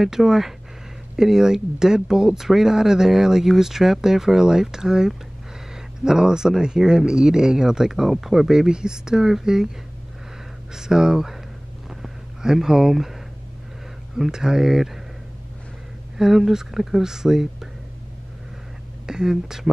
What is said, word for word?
my door, and he like dead bolts right out of there, like he was trapped there for a lifetime. And then all of a sudden I hear him eating, and I was like, oh poor baby, he's starving. So I'm home, I'm tired, and I'm just gonna go to sleep. And tomorrow